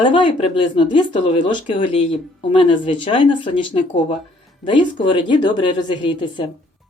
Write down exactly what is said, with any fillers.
Наливаю приблизно дві столові ложки олії. У мене звичайна соняшникова. Даю сковороді добре розігрітися.